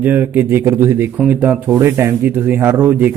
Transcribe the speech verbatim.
ਕਿ ਜੇਕਰ ਤੁਸੀਂ ਦੇਖੋਗੇ ਤਾਂ ਥੋੜੇ टाइम 'ਚ ਤੁਸੀਂ हर रोज़ जेकर